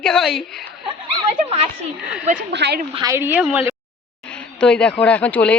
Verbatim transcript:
তো এই দেখো ওরা এখন চলে